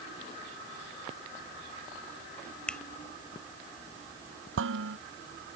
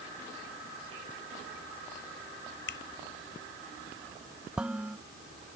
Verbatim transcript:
(no speech)